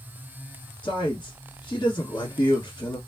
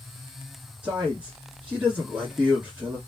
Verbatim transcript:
Besides, she doesn't like the old fellow.